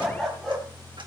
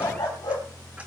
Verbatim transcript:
(no speech)